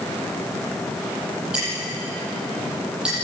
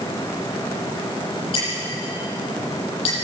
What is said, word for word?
(no speech)